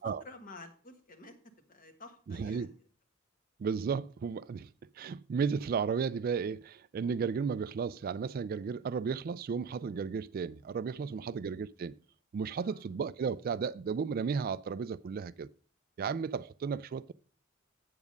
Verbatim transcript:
آه. خضرا مع الفول كمان هتبقى تحفة يعني. أيوه، بالضبط، وبعدين ميزة العربية دي بقى إيه، إن الجرجير ما بيخلصش، يعني مثلًا الجرجير قرّب يخلص يقوم حاطط جرجير تاني، قرّب يخلص يقوم حاطط جرجير تاني، ومش حاطط في أطباق كده وبتاع، ده ده بيقوم راميها على الترابيزة كلّها كده، يا عم طَب حُط لنا في شوية طب